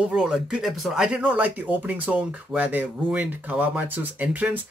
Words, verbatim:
Overall, a good episode. I did not like the opening song where they ruined Kawamatsu's entrance.